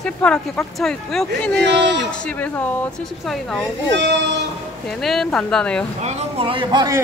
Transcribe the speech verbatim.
새파랗게 꽉 차 있고요. 키는 육십에서 칠십 사이 나오고 걔는 단단해요.